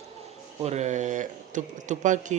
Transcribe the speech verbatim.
ஒரு துப் துப்பாக்கி